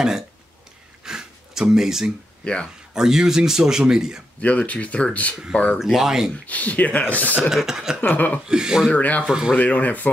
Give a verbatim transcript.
planet, it's amazing, yeah, are using social media. The other two thirds are lying. In, yes. Or they're in Africa where they don't have phones.